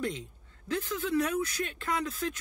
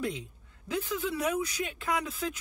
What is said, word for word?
This is a no shit kind of situation.